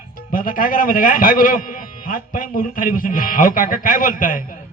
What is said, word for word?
आता काय करा माहिती काय काय करू हात पाय मोडून खाली बसून घ्या. अहो काका काय बोलताय